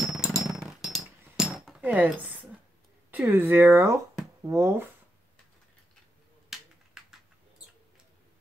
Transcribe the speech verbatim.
It's two zero, Wolf.